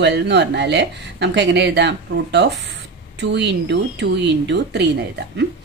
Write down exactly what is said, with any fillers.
Twelve എന്ന് പറഞ്ഞാൽ നമുക്ക് എങ്ങനെ എഴുതാം? Root of two into two into three എന്ന് എഴുതാം.